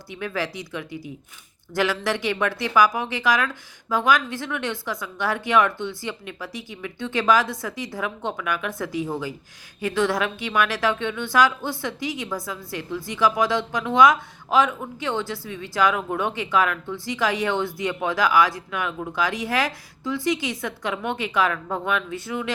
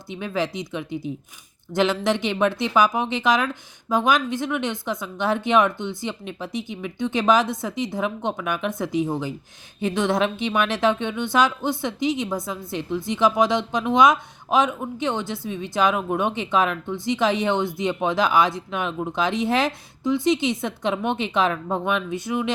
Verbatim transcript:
में व्यतीत करती थी। जलंधर के बढ़ते पापों के कारण भगवान विष्णु ने उसका संहार किया और तुलसी अपने पति की मृत्यु के बाद सती धर्म को अपनाकर सती हो गई। हिंदू धर्म की मान्यता के अनुसार उस सती की भस्म से तुलसी का पौधा उत्पन्न हुआ और उनके ओजस्वी विचारों गुणों के कारण तुलसी का यह औषधीय पौधा आज इतना गुणकारी है। तुलसी की सत्कर्मों के कारण भगवान विष्णु ने